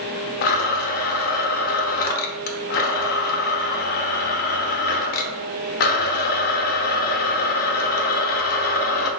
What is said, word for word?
(no speech)